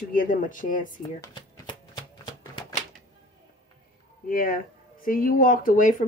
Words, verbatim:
to give them a chance here. Yeah. See, you walked away from